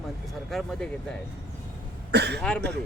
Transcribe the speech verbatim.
सरकारमध्ये घेत आहे बिहारमध्ये